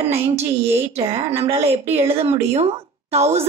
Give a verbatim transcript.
Ninety எயிட்டை நம்மளால் எப்படி எழுத முடியும்? தௌசண்ட்